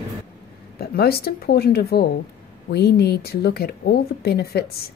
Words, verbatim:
But most important of all, we need to look at all the benefits